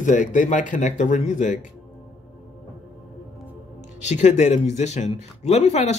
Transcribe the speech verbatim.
music. They might connect over music. She could date a musician. Let me find out.